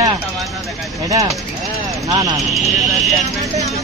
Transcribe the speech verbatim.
ना ना